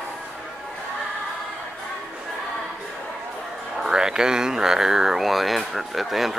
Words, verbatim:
Raccoon right here at one of the entrance at the entrance.